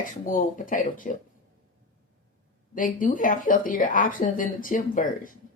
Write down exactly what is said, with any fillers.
actual potato chip. They do have healthier options in the chip version.